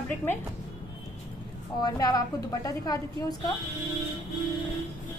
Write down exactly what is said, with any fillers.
Fabric में। और मैं अब आपको दुपट्टा दिखा देती हूँ उसका।